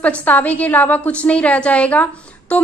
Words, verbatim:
पछतावे के अलावा कुछ नहीं रह जाएगा। तो